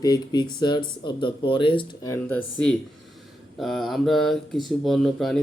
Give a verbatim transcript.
Take pictures of the forest and the sea. আমরা কিছু বন্যপ্রাণী